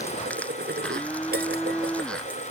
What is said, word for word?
(no speech)